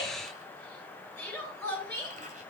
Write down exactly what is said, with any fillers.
They don't love me.